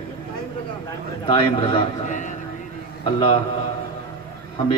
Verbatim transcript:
दायम रजा। अल्लाह